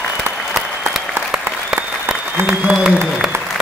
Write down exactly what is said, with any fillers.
Very quiet.